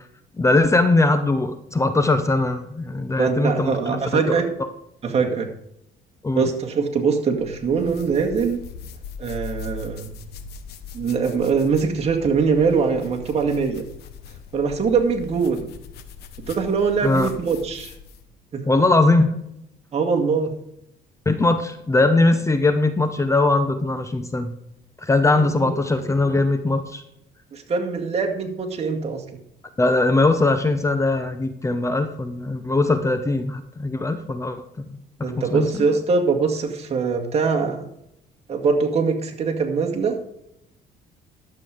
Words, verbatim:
ده لسه يا ابني عدوا سبعتاشر سنة، يعني ده لا يتم لا لا، تمنتاشر سنة كده. افاجئك افاجئك يا قول. اسطى، شفت بوست لبرشلونه نازل، آه لا، ماسك تيشيرت لامين يامال ومكتوب عليه مية، وانا بحسبه جاب مية جول، اتضح ان هو لعب مية آه. ماتش. والله العظيم. اه والله. مية ماتش ده يا ابني، ميسي جاب مية ماتش ده هو عنده اتنين وعشرين سنة. تخيل ده عنده سبعتاشر سنة وجايب مية ماتش. مش فاهم اللعب مية ماتش امتى اصلا. لا لا، لما يوصل عشرين سنة ده هجيب كام بقى؟ ألف؟ ولا لما يوصل تلاتين حتى هجيب ألف ولا أكتر؟ انت ألف وخمسمية بص سنة. يا اسطى، ببص في بتاع برضه كوميكس كده كان نازله،